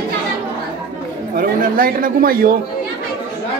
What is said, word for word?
और उन्हें लाइट ना घुमाइयो।